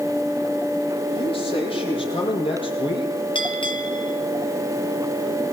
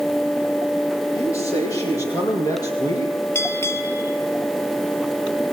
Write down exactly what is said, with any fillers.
Did he say she was coming next week?